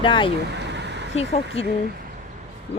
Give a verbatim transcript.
ได้อยู่ที่เขากิน